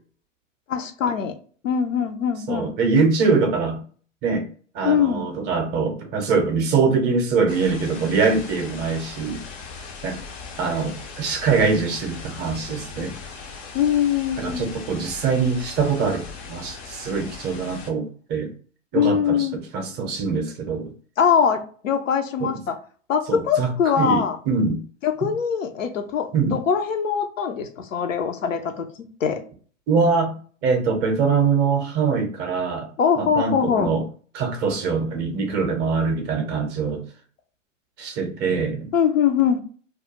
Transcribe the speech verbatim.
確かに。うんうんうんうそう。ん。で、YouTube とか、ね、あうん。の、とかだと、すごい理想的にすごい見えるけど、こうリアリティもないし、ね、あの、海外移住してみた話ですね。うーだからちょっん。とこう実際にしたことある話、すごい貴重だなと思って、うーよかったらちょっとん。聞かせてほしいんですけど、ああ、了解しそうです。ました。バックそう、ざパックっくり、は、うん、逆に、えっと、とどうん。こら辺回ったんですか？それをされた時って。は、えっと、ベトナムのハノイから、まあ、おほほバンコクほ。の各都市を陸陸路で回るみたいな感じをしてて、ふんふんふん。